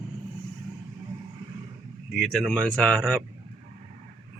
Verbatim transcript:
Dito naman sa harap,